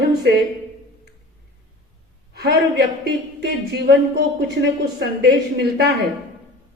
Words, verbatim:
से हर व्यक्ति के जीवन को कुछ न कुछ संदेश मिलता है।